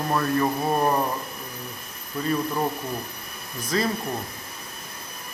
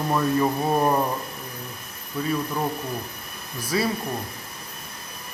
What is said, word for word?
Його в період року взимку